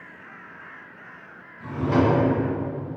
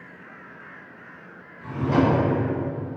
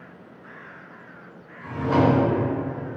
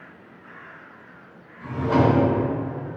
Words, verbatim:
(no speech)